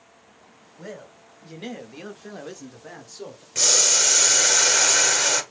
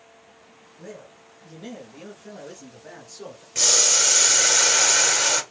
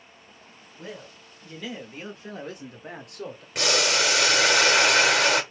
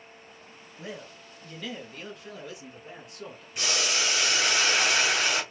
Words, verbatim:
Well, you know, the old fellow isn't a bad sort.